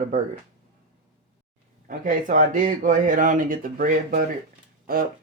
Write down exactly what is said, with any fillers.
the burger. Okay, so I did go ahead on and get the bread buttered up.